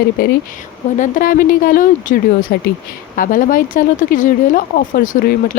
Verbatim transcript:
Peri peri. व नंतर आम्ही निघालो जुडिओसाठी. आम्हाला माहीत झालं होतं की जुडिओला ऑफर सुरू आहे. म्हटलं